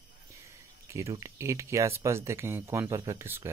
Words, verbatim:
कि root eight के आसपास देखेंगे कौन परफेक्ट स्क्वायर